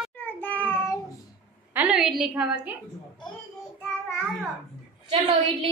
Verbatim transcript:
હાલો ઇડલી ખાવા કે ચલો ઇડલી